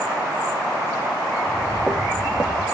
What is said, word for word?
(no speech)